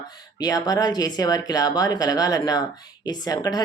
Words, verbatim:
వ్యాపారాలు చేసేవారికి లాభాలు కలగాలన్నా, ఈ సంకట